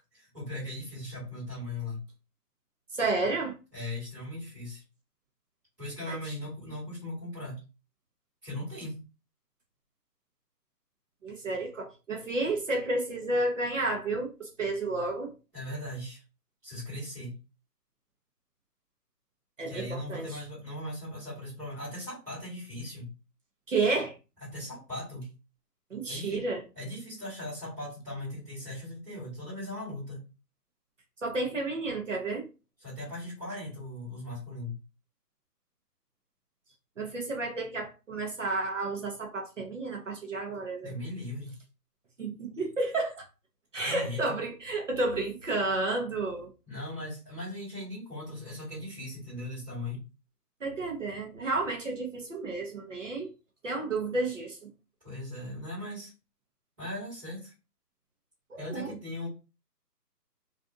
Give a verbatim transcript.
O pior é que é difícil achar pro meu tamanho lá. Sério? É extremamente difícil. Por isso que a minha mãe não, não costuma comprar. Porque não tem. Misericórdia. Meu filho, você precisa ganhar, viu? Os pesos logo. É verdade. Preciso crescer. É e bem aí eu não vou, ter importante. mais, não vou mais passar por esse problema. Até sapato é difícil. Quê? Até sapato. É difícil, Mentira. é difícil tu achar sapato tamanho trinta e sete ou trinta e oito. Toda vez é uma luta. Só tem feminino, quer ver? Só tem a partir de quarenta o- os masculinos. Meu filho, você vai ter que a- começar a usar sapato feminino a partir de agora, É viu? meio livre. Tô Eita. brin... Eu tô brincando. Não, mas, mas a gente ainda encontra. É só que é difícil, entendeu? Desse tamanho. Tá entendendo? Realmente é difícil mesmo, nem tenho dúvidas disso. Pois é, não é mais. Mas é certo. Eu até que Uhum. tenho